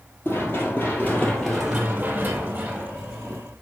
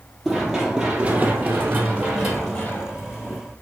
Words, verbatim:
(no speech)